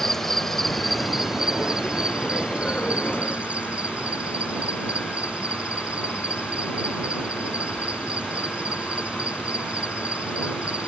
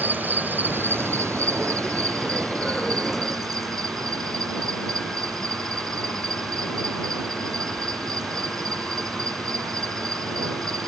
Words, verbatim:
(no speech)